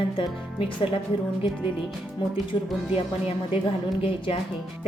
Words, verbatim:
नंतर मिक्सरला फिरवून घेतलेली मोतीचूर बुंदी आपण यामध्ये घालून घ्यायची आहे.